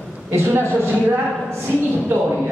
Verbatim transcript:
Es una sociedad sin historia.